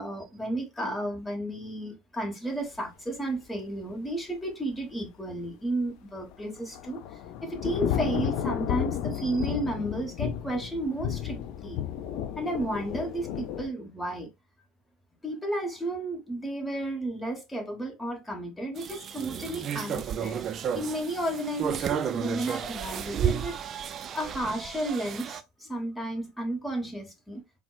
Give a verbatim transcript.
Uh, when we co- uh, when we consider the success and failure, they should be treated equally in workplaces too. If a team fails, sometimes the female members get questioned more strictly, and I wonder these people why. People assume they were less capable or committed, which is totally unfair. In many organizations, women are evaluated with a harsher lens, sometimes unconsciously.